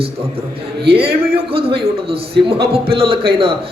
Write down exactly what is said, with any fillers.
స్తోత్రం. ఏమీ కొదువై ఉండదు. సింహపు పిల్లలకైనా